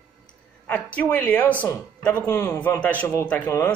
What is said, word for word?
Aqui o Elielson estava com vantagem. Deixa eu voltar aqui um lance.